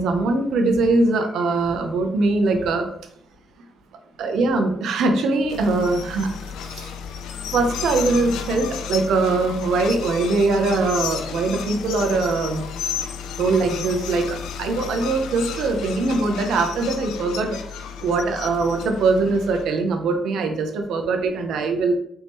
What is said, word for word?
Someone criticize uh, about me like uh, uh, yeah, actually uh, first I will felt like uh, why why they are uh, why the people are uh, told like this. Like I, wa- I was just uh, thinking about that. After that I forgot what uh, what the person is uh, telling about me. I just uh, forgot it, and I will